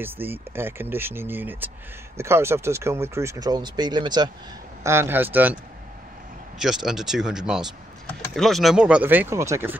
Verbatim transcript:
is the air conditioning unit. The car itself does come with cruise control and speed limiter and has done just under two hundred miles. If you'd like to know more about the vehicle, I'll take it for